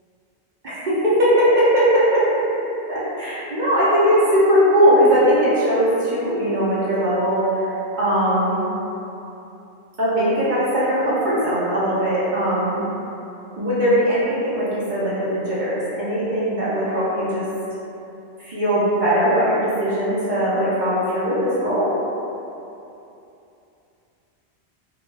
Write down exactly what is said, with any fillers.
No, I think it's super cool 'cause I think it shows too, you know, like your level, um of maybe getting outside your comfort zone a little bit, um, would there be anything, like you said, like with the jitters, anything that would help you just feel better about your decision to, like, follow through with this role?